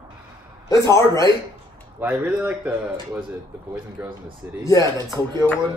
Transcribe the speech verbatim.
That's hard, right? Well, I really like the, what was it, The Boys and Girls in the City? Yeah, that Tokyo one.